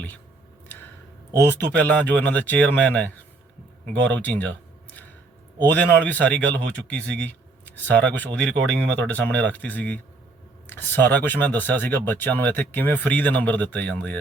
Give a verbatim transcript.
ਲਈ। ਉਸ ਤੋਂ ਪਹਿਲਾਂ ਜੋ ਇਹਨਾਂ ਦਾ ਚੇਅਰਮੈਨ ਹੈ ਗੌਰਵ ਝਿੰਜਾ, ਉਹਦੇ ਨਾਲ ਵੀ ਸਾਰੀ ਗੱਲ ਹੋ ਚੁੱਕੀ ਸੀਗੀ। ਸਾਰਾ ਕੁਝ ਉਹਦੀ ਰਿਕਾਰਡਿੰਗ ਵੀ ਮੈਂ ਤੁਹਾਡੇ ਸਾਹਮਣੇ ਰੱਖਤੀ ਸੀਗੀ। ਸਾਰਾ ਕੁਝ ਮੈਂ ਦੱਸਿਆ ਸੀਗਾ ਬੱਚਿਆਂ ਨੂੰ ਇੱਥੇ ਕਿਵੇਂ ਫ੍ਰੀ ਦੇ ਨੰਬਰ ਦਿੱਤੇ ਜਾਂਦੇ ਆ।